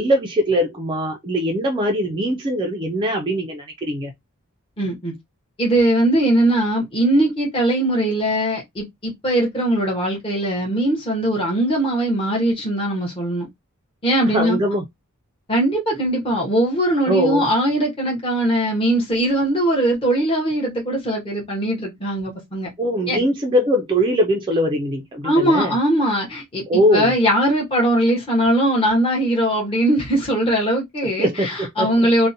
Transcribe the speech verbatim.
நல்ல விஷயத்துல இருக்குமா? இல்ல என்ன மாரி இது மீம்ஸ்ங்கிறது என்ன அப்படின்னு நீங்க நெனைக்கிறீங்க? ம், ம். இது வந்து என்னன்னா, இன்னைக்கு தலைமுறையில இப் இப்ப இருக்கிறவங்களோட வாழ்க்கையில மீம்ஸ் வந்து ஒரு அங்கமாவே மாறிடுச்சுன்னு தான் நம்ம சொல்லணும். ஏன் அப்டின்னா அங்கமா கண்டிப்பா, கண்டிப்பா. ஒவ்வொரு ஓ! நொடியும் ஆயிரக்கணக்கான மீம்ஸ் இது வந்து ஒரு தொழிலாவே எடுத்து கூட சில பேரு பண்ணிட்டு இருக்காங்க பசங்க. ஓ! ஏ மீம்ஸ்ங்கிறது ஒரு தொழில் அப்படின்னு சொல்ல வர்றீங்க நீங்க. அப்படி ஆமா, தானே? ஆமா. இப் ஓ! இப்ப யாரு படம் ரிலீஸ் ஆனாலும் நான் தான் ஹீரோ அப்படின்னு சொல்ற அளவுக்கு அவங்களோட